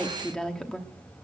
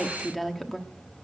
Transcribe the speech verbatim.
Too delicate, bro.